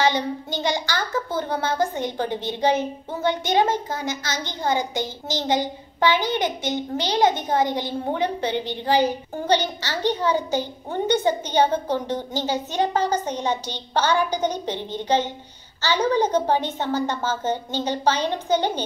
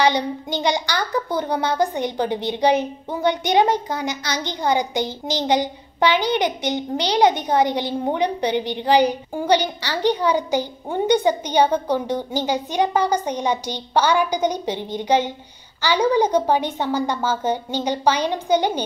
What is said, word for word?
நீங்கள் ஆக்கப்பூர்வமாக செயல்படுவீர்கள். உங்கள் திறமைக்கான அங்கீகாரத்தை நீங்கள் பணியிடத்தில் மேலதிகாரிகளின் மூலம் பெறுவீர்கள். உங்களின் அங்கீகாரத்தை உந்து சக்தியாக கொண்டு நீங்கள் சிறப்பாக செயலாற்றி பாராட்டுதலை பெறுவீர்கள். அலுவலக பணி சம்பந்தமாக நீங்கள் பயணம் செல்ல